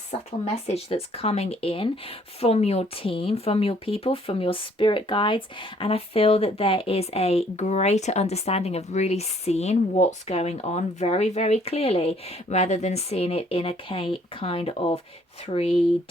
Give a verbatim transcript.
subtle message that's coming in from your team, from your people, from your spirit guides. And I feel that there is a greater understanding of really seeing what's going on very, very clearly, rather than seeing it in a kind of three